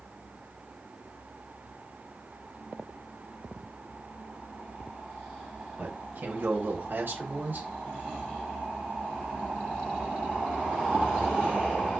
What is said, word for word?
But can't we go a little faster, boys?